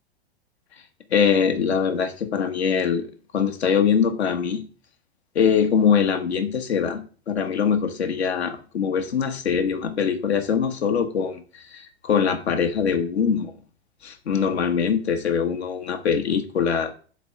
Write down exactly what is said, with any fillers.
Eh, la verdad es que para mí, el, cuando está lloviendo, para mí, eh, como el ambiente se da, para mí lo mejor sería como verse una serie, una película, y hacer uno solo con, con la pareja de uno. Normalmente se ve uno una película